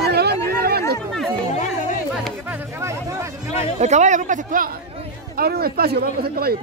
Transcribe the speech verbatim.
El caballo, no pasa, abre un espacio, vamos a hacer caballo.